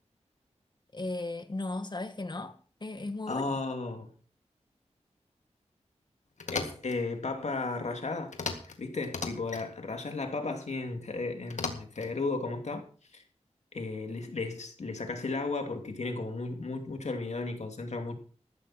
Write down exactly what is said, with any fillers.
Eh, no, ¿sabes que no? Eh, es muy buena. Oh, es eh, papa rallada, ¿viste? Tipo, la, rayas la papa así en, en crudo como está. Eh, les, les- le sacas el agua porque tiene como muy, muy- mucho almidón y concentra mucho.